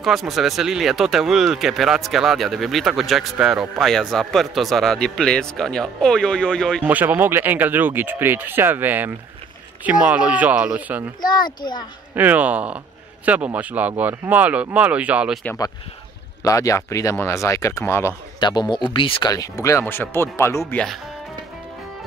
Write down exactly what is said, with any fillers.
Ko smo se veselili, je tote velike piratske ladje, da bi bili tako Jack Sparrow, pa je zaprto zaradi pleskanja. Oj, oj, oj, oj. Bomo še pa mogli enkrat drugič priti, vse vem. Si malo žalosten. Ladja. Ja, vse bomo šla gor. Malo, malo žalosti, ampak ladja, pridemo nazaj kar kmalo, da bomo obiskali. Pogledamo še pod palubje.